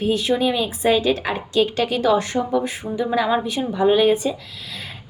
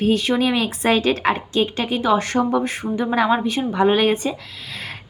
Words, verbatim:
ভীষণই আমি এক্সাইটেড। আর কেকটা কিন্তু অসম্ভব সুন্দর, মানে আমার ভীষণ ভালো লেগেছে।